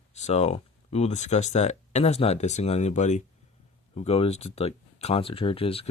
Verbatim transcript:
So we will discuss that, and that's not dissing on anybody who goes to like concert churches.